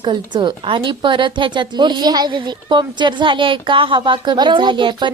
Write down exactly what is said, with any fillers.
कलचं आणि परत ह्याच्यातली पंक्चर झाली आहे का हवा कमी झाली आहे पण